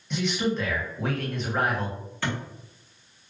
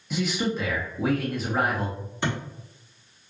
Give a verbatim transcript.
As he stood there, waiting his arrival,